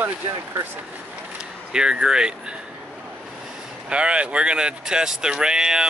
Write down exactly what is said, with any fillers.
Photogenic person. You're great. All right, we're gonna test the RAM